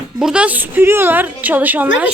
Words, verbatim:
Burada süpürüyorlar çalışanlar.